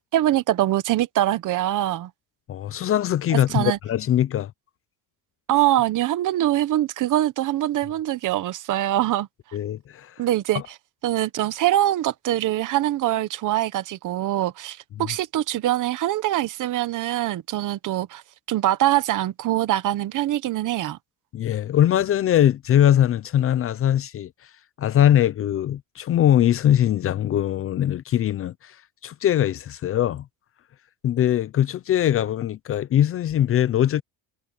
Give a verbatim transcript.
해 보니까 너무 재밌더라고요. 어 수상스키 그래서 같은 거 저는 안 하십니까? 아 아니요. 한 번도 해본 그거는 또 한 번도 해본 적이 없어요. 네. 근데 이제 아 저는 좀 새로운 것들을 하는 걸 좋아해 가지고 음. 혹시 또 주변에 하는 데가 있으면은 저는 또 좀 마다하지 않고 나가는 편이기는 해요. 예. 얼마 전에 제가 사는 천안 아산시 아산에 그 충무 이순신 장군을 기리는 축제가 있었어요. 근데 그 축제에 가 보니까 이순신 배 노적